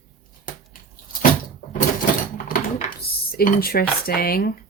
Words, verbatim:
Oops, interesting.